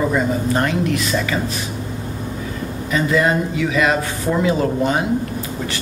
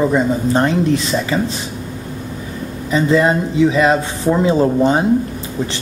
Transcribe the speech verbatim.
program of ninety seconds. And then you have Formula One, which